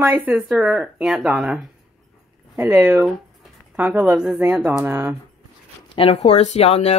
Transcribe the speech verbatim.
My sister, Aunt Donna. Hello. Tonka loves his Aunt Donna. And of course, y'all know